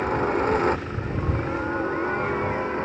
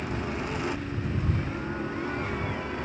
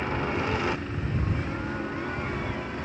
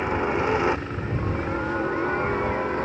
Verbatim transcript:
(no speech)